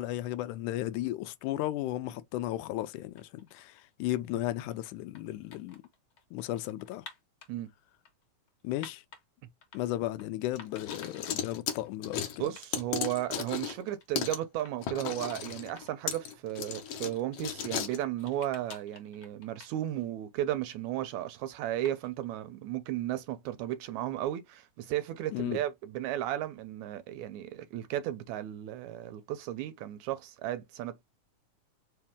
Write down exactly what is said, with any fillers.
ولا اي حاجه بقى، لان هي دي اسطوره وهم حاطينها وخلاص يعني، عشان يبنوا يعني حدث لل- لل- للمسلسل بتاعهم. مم. ماشي. ماذا بعد يعني؟ جاب جاب الطقم بقى وكده. بص، هو هو مش فكرة جاب الطقم او كده، هو يعني احسن حاجة في في ون بيس، يعني بعيد عن ان هو يعني مرسوم وكده، مش ان هو ش- اشخاص حقيقية، فانت ما ممكن الناس ما بترتبطش معاهم قوي. بس هي فكرة اللي امم. هي بناء العالم، ان يعني الكاتب بتاع ال- القصة دي كان شخص قاعد سنة